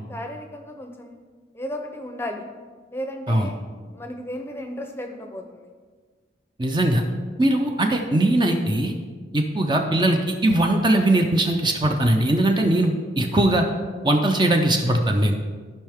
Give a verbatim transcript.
శారీరకంగా కొంచెం ఏదో ఒకటి ఉండాలి. లేదంటే అవును. మనకి దేని మీద ఇంట్రెస్ట్ లేకుండా పోతుంది. నిజంగా. మీరు అంటే నేనైతే ఎక్కువగా పిల్లలకి ఈ వంటలవి నేర్పించడానికి ఇష్టపడతానండి. ఎందుకంటే నేను ఎక్కువగా వంటలు చేయడానికి ఇష్టపడతాను నేను.